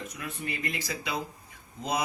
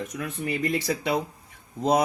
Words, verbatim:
students मैं ये भी लिख सकता हूँ